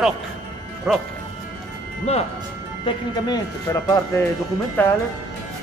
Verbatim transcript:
rock, rock, ma tecnicamente per la parte documentale